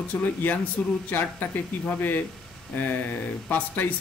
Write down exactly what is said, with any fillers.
হচ্ছিল ইয়ানসুরু চার্টটাকে কিভাবে পাঁচটাই